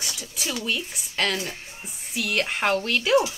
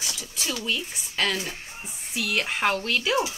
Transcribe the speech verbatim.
next two weeks and see how we do.